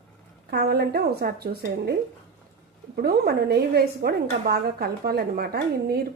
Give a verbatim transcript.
కావాలంటే ఒకసారి చూసేయండి. ఇప్పుడు మనం నెయ్యి వేసి కూడా ఇంకా బాగా కలపాలన్నమాట. ఈ నీరు